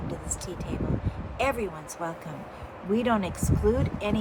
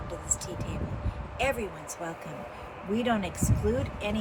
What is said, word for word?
to this tea table. Everyone's welcome. We don't exclude any